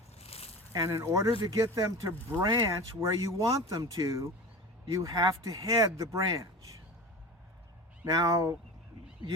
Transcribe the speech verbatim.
And in order to get them to branch where you want them to, you have to head the branch. Now,